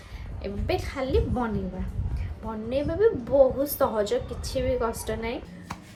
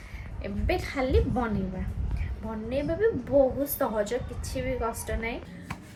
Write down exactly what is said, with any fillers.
एबे खाली बनैबा बनैबा भी बहुत सहज किछि भी कष्ट नहीं